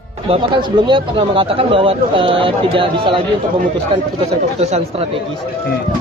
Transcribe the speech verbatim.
Bapak kan sebelumnya pernah mengatakan bahwa uh, tidak bisa lagi untuk memutuskan keputusan-keputusan strategis. Hmm.